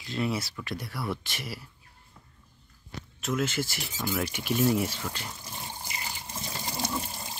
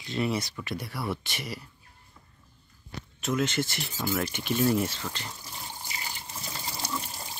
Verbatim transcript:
Cleaning স্পটে দেখা হচ্ছে। চলে এসেছি আমরা একটি ক্লিনিং স্পটে।